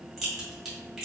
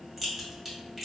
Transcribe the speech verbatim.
(no speech)